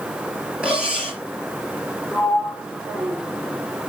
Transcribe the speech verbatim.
(no speech)